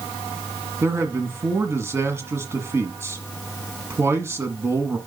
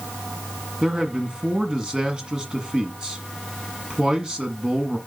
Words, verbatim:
There had been four disastrous defeats, twice at Bull